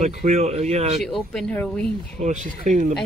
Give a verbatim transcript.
Like wheel, uh, yeah. She opened her wing. Oh, she's cleaning the